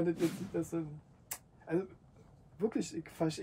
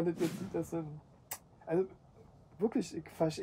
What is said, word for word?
Das, das, das, also wirklich, ich verstehe